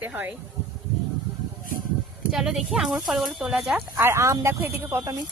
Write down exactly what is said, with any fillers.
করতে হয়। চলো দেখি আঙুর ফলগুলো তোলা যাক। আর আম দেখো এদিকে কত আমি